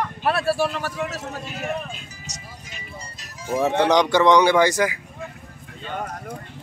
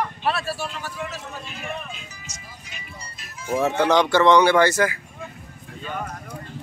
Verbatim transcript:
वार्तालाप करवाओगे भाई से।